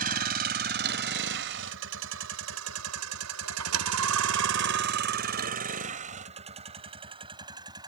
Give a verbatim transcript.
(no speech)